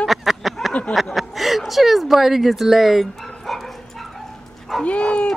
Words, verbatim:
She was biting his leg. Yay!